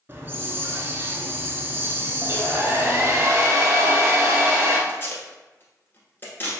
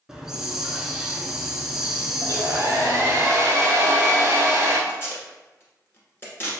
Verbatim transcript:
Yes.